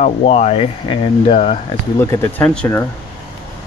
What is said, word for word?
Why, and uh, as we look at the tensioner,